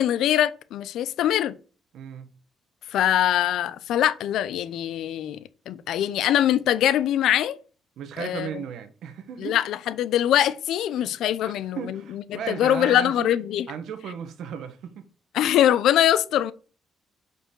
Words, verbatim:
من غيرك مش هيستمر. مم. ف... فلا لا يعني يعني انا من تجاربي معاه مش خايفة آه منه يعني. لا لحد دلوقتي مش خايفة منه من, من ماشي، التجارب اللي انا هنش... مريت بيها. هنشوف في المستقبل. ربنا يستر.